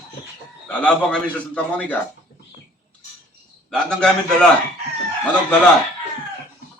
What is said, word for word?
Lalaban kami sa Santa Monica. Lahat ng gamit dala. Manok dala.